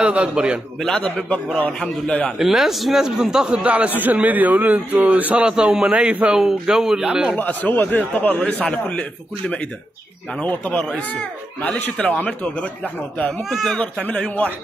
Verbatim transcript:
عدد اكبر يعني؟ بالعدد بيبقى اكبر الحمد لله. يعني الناس في ناس بتنتقد ده على السوشيال ميديا، يقولوا انتوا سلطه ومنايفه وجو يا عم والله اصل هو ده الطبق الرئيسي على كل في كل مائده، يعني هو الطبق الرئيسي. معلش انت لو عملت وجبات لحمه وبتاع ممكن تقدر تعملها يوم واحد.